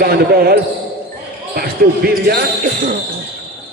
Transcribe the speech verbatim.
On the balls, pass to Villa.